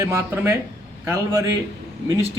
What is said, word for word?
మాత్రమే Calvary ministry